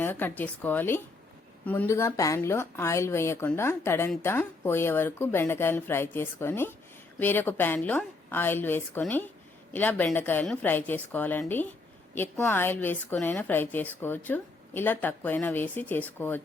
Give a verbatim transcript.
Cut చేసుకోవాలి. ముందుగా ప్యాన్లో ఆయిల్ వేయకుండా తడంతా పోయే వరకు బెండకాయలను ఫ్రై చేసుకొని వేరొక ప్యాన్లో ఆయిల్ వేసుకొని ఇలా బెండకాయలను ఫ్రై చేసుకోవాలండి. ఎక్కువ ఆయిల్ వేసుకొని అయినా ఫ్రై చేసుకోవచ్చు, ఇలా తక్కువైనా వేసి చేసుకోవచ్చు.